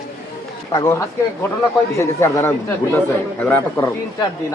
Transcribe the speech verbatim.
আজকে ঘটনা কয় দিন আর যারা ঘুরতেছে এবার আটক করার তিন চার দিন